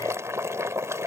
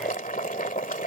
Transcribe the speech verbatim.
(no speech)